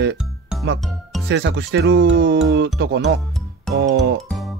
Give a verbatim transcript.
まあ、制作してるとこの